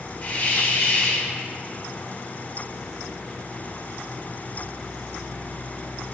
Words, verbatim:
(no speech)